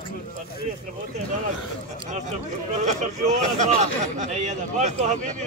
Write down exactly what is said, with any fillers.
Trideset работe, danas naša šampiona dva, ne jedan. Baško Habibi.